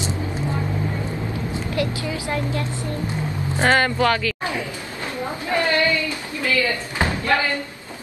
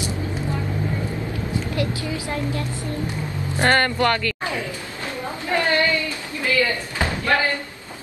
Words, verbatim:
Pictures, I'm guessing. I'm vlogging. Yay! You made it. Yep.